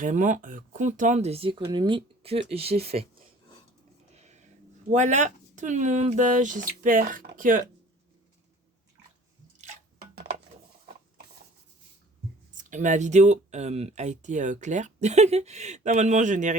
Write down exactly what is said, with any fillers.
Vraiment euh, contente des économies que j'ai fait. Voilà tout le monde. J'espère que ma vidéo euh, a été euh, claire. Normalement, je n'ai rien.